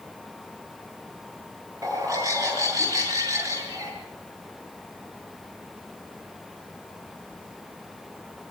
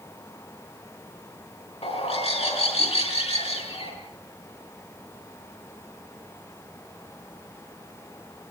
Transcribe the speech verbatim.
(no speech)